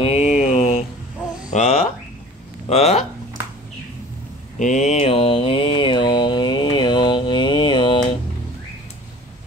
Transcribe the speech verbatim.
Ngiyong. Ha? Ha? Ngiyong, ngiyong, ngiyong, ngiyong.